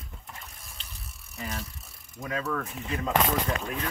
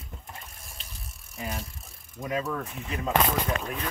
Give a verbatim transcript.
And whenever you get them up towards that leader,